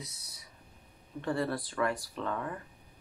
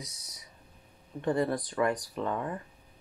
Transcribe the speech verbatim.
Glutinous rice flour,